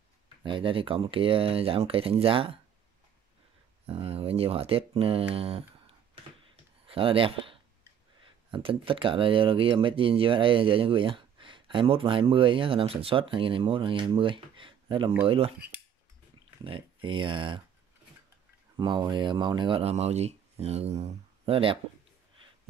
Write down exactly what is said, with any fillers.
Đây, đây thì có một cái dáng một cây thánh giá à, với nhiều họa tiết uh, khá là đẹp. Tất, tất cả đều là ghi made in u ét a dưới nha quý vị nhé. hai mươi mốt và hai mươi nhé, còn năm sản xuất hai nghìn hai mươi mốt và hai nghìn hai mươi, rất là mới luôn. Đấy thì uh, màu màu này gọi là màu gì? Uh, rất là đẹp.